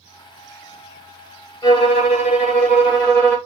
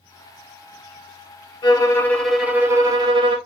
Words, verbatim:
(no speech)